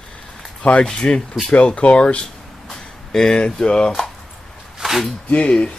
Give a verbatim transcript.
hydrogen propelled cars, and uh, what he did